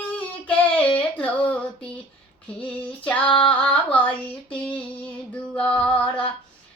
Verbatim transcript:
घेतलो ती खिशावरती दुवारा